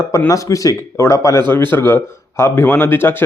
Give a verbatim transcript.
पन्नास क्युसेक एवढा पाण्याचा विसर्ग हा भीमा नदीच्या